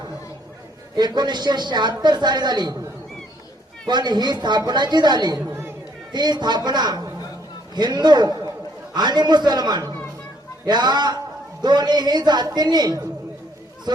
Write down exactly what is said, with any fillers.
एकोणीसशे शहात्तर साली झाली, पण ही स्थापना जी झाली ती स्थापना हिंदू आणि मुसलमान या दोन्ही जातींनी